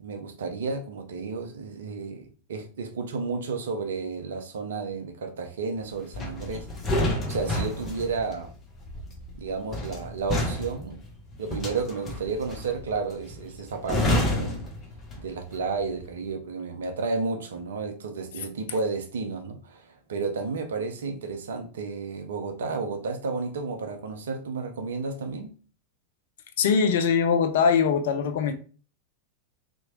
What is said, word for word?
Me gustaría, como te digo, eh, es- escucho mucho sobre la zona de, de Cartagena, sobre San Andrés. O sea, si yo tuviera, digamos, la, la opción, lo primero que me gustaría conocer, claro, es, es esa parte de las playas del Caribe, porque me, me atrae mucho, ¿no? Estos, de este tipo de destinos, ¿no? Pero también me parece interesante Bogotá. Bogotá está bonito como para conocer, ¿tú me recomiendas también? Sí, yo soy de Bogotá y Bogotá lo recomiendo